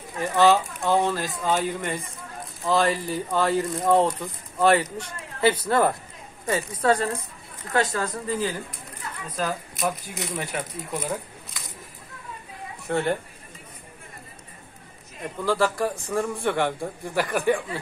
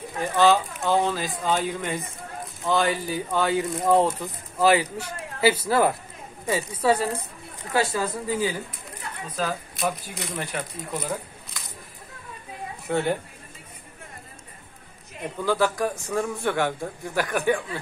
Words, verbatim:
e, A, A10S, A20S, A50, A20, A30, A70 hepsinde var. Evet, isterseniz birkaç tanesini deneyelim. Mesela P U B G gözüme çarptı ilk olarak. Şöyle. Evet, bunda dakika sınırımız yok abi. Bir dakikada yapmıyor.